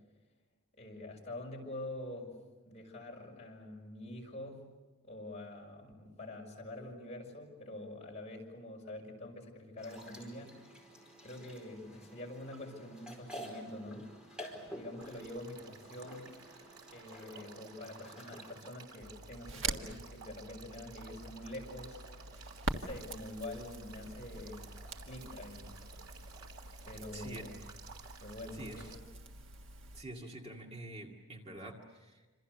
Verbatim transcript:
Eh, ¿hasta dónde puedo dejar a mi hijo o a- para salvar el universo, pero a la vez como saber que tengo que sacrificar a la familia? Creo que sería como una cuestión, un cuestionamiento, ¿no? Digamos que lo llevo a mi profesión, eh, o para personas, personas que tengan que de repente tengan que ir muy lejos, no sé, como igual me hace clic ahí, pero, Sí, pero bueno, sí, eso, sí, eso sí, treme- eh, en verdad.